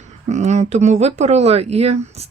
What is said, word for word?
Тому випарила і